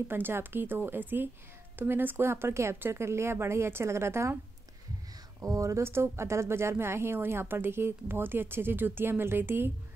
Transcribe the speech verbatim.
पंजाब की, तो ऐसी तो मैंने उसको यहाँ पर कैप्चर कर लिया। बड़ा ही अच्छा लग रहा था। और दोस्तों अदालत बाज़ार में आए हैं और यहाँ पर देखिए बहुत ही अच्छी अच्छी जूतियाँ मिल रही थी।